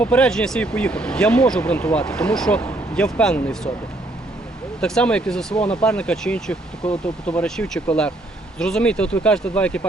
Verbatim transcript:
Попередження собі поїхав. Я можу обґрунтувати, тому що я впевнений в собі. Так само, як і за свого напарника чи інших товаришів чи колег. Зрозумійте, от ви кажете, два екіпажі.